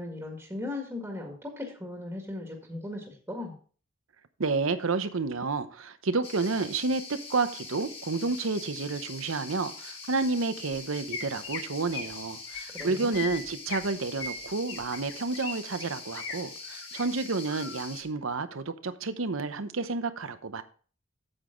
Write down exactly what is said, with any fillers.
이런 중요한 순간에 어떻게 조언을 해 주는지 궁금해졌어. 네, 그러시군요. 기독교는 신의 뜻과 기도, 공동체의 지지를 중시하며 하나님의 계획을 믿으라고 조언해요. 그래. 불교는 집착을 내려놓고 마음의 평정을 찾으라고 하고, 천주교는 양심과 도덕적 책임을 함께 생각하라고 말.